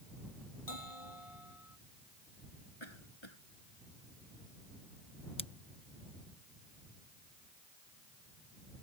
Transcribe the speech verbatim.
(no speech)